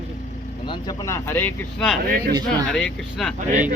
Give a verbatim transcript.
చెప్పనా? హరే కృష్ణ హరే కృష్ణ హరే కృష్ణ హరే